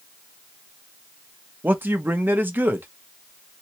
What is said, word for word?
What do you bring that is good?